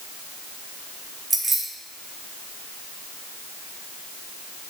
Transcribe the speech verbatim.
(no speech)